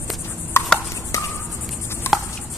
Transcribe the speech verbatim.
(no speech)